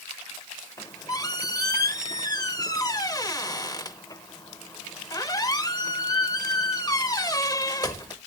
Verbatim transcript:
(no speech)